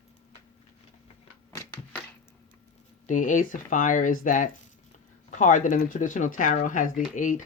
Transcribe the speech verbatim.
The Ace of Fire is that card that in the traditional tarot has the eight